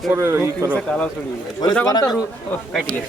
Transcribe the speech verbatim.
পরে ই করো ওটা কোনটা কাটি গেছে